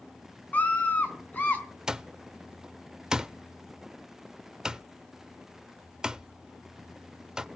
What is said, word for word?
(no speech)